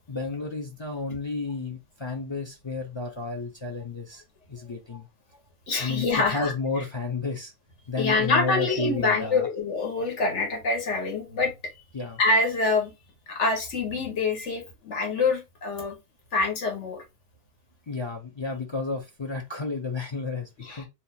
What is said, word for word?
Bangalore is the only fan base where the Royal Challenges is getting. I mean, it Yeah. has more fan base than Yeah, any not other only in team in Bangalore, the. whole Karnataka is having, but Yeah, as a, a C B, they say Bangalore uh, fans are more. yeah, yeah. Because of Virat Kohli, the Bangalore has become.